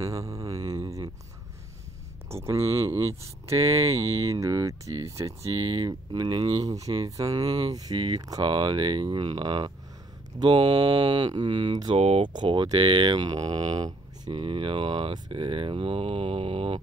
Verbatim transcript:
ここに生きている奇跡、胸に膝に惹かれ今、どん底でも幸せも